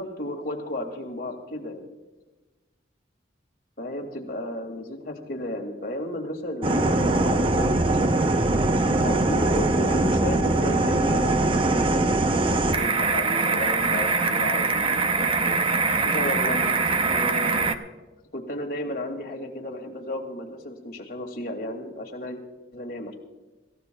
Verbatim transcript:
واخواتكم عارفين بعض كده. فهي بتبقى ميزتها في كده يعني، في أيام المدرسة ال كنت أنا دايمًا عندي حاجة كده باحب أزوغ من المدرسة، بس مش عشان أصيع يعني، عشان عايز أنام.